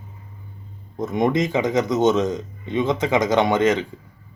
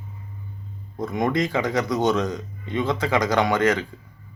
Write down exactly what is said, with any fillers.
ஒரு நொடி கடக்கிறதுக்கு ஒரு யுகத்தை கடக்கிற மாதிரியே இருக்குது.